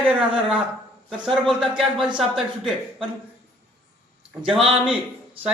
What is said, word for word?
राहत तर सर बोलतात की आज माझी साप्ताहिक सुट्टी आहे, पण जेव्हा आम्ही